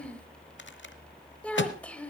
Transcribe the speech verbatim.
Your turn.